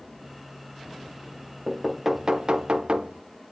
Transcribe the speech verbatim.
(no speech)